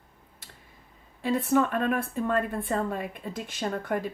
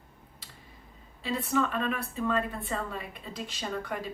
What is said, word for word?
And it's not, I don't know, it might even sound like addiction or codependence.